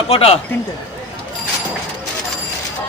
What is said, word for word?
কটা? তিনটে।